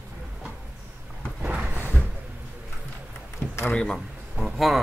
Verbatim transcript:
I'm gonna get mom. Hold on.